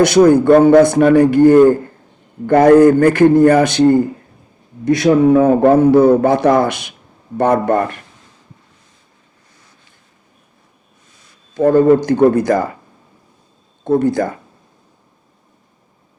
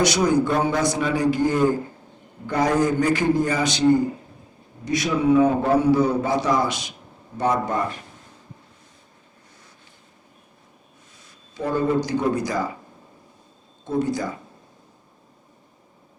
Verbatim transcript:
অবশ্যই গঙ্গা স্নানে গিয়ে গায়ে মেখে নিয়ে আসি বিষণ্ণ গন্ধ বাতাস বারবার। পরবর্তী কবিতা কবিতা